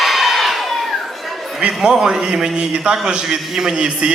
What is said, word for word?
Від мого імені і також від імені всієї